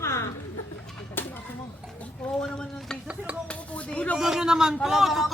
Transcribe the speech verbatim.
Oo naman ng Jesus. Sino bang uupo din? Ulagan nyo naman po.